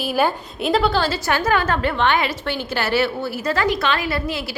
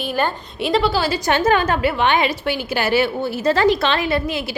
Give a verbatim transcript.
இல்லை இந்த பக்கம் வந்து சந்திரா வந்து அப்படியே வாய அடிச்சு போய் நிற்கிறாரு. ஓ இதை தான் நீ காலையிலேருந்து என்கிட்ட